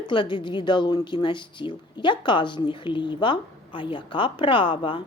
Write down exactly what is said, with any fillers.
Клади дві долоньки на стіл. Яка з них ліва, а яка права?